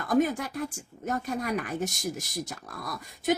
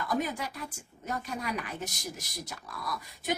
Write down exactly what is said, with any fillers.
哦，没有，他他只要看他哪一个市的市长了哦，就